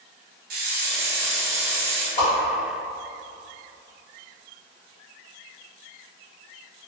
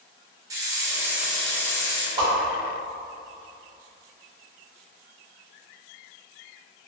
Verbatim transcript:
(no speech)